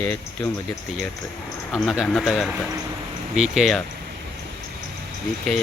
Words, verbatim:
ഏറ്റവും വലിയ തിയേറ്റർ അന്നൊക്കെ അന്നത്തെ കാലത്ത് V K R V K